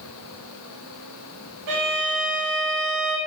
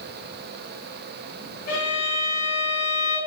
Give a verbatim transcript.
(no speech)